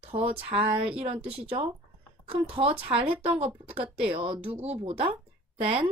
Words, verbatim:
더 잘 이런 뜻이죠. 그럼 더 잘했던 것 같대요. 누구보다? than